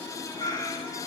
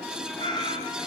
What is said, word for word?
(no speech)